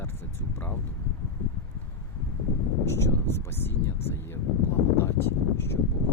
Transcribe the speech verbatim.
серце цю правду, що спасіння – це є благодать, що Бог